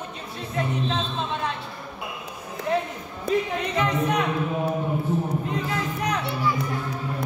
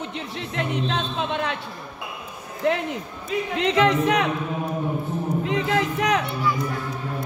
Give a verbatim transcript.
Держи, Дэнни, таз поворачивай. Дэнни, двигайся! Двигайся!